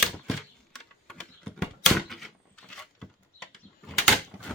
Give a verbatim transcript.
(no speech)